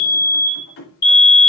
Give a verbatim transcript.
(no speech)